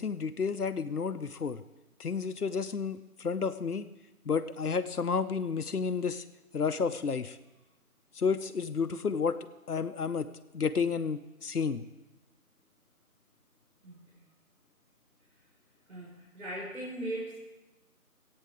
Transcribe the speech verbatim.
think details I had ignored before, things which were just in front of me, but I had somehow been missing in this rush of life. So it's it's beautiful what I'm I'm getting and seeing. Uh, writing makes